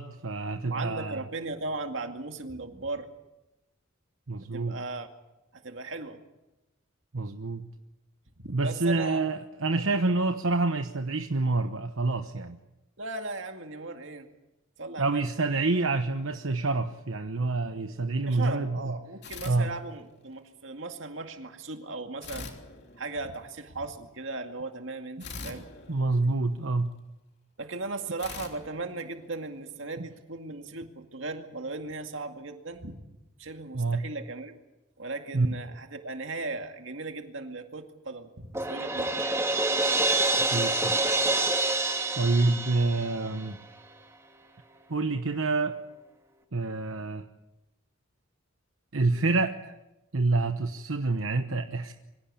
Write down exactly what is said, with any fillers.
وعندك فهتبقى رافينيا طبعا بعد موسم جبار. هتبقى مظبوط. هتبقى حلوه. مظبوط. بس بس انا آه، انا شايف ان هو بصراحة ما يستدعيش نيمار بقى خلاص يعني. لا لا يا عم، نيمار ايه؟ صلي على او النبي. يستدعيه عشان بس شرف يعني، اللي هو يستدعيه كشرف لمجرد. اه، ممكن مثلا اه. يلعبوا في ماتش، في مثلا ماتش محسوب، او مثلا حاجه تحصيل حاصل كده اللي هو تمام، انت فاهم. مظبوط اه. لكن انا الصراحه بتمنى جدا ان السنه دي تكون من نصيب البرتغال، ولو ان هي صعبه جدا، شبه اه. مستحيله كمان. ولكن مم. هتبقى نهايه جميله جدا لكره القدم في وجهه نظري. أكيد طبعا. طيب آم، قول لي كده. آه، الفرق اللي هتصدم يعني انت